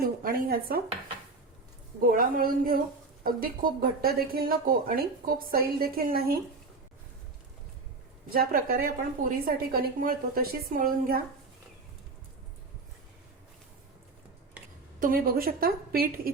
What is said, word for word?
आणि ह्याचा गोळा मळून घेऊ. अगदी खूप घट्ट देखील नको आणि खूप सैल देखील नाही. ज्या प्रकारे आपण पुरीसाठी कणिक मळतो तशीच मळून घ्या. तुम्ही बघू शकता पीठ